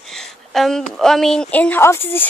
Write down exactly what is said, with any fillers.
Um, I mean, in after this